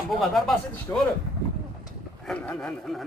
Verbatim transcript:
Bu kadar basit işte oğlum.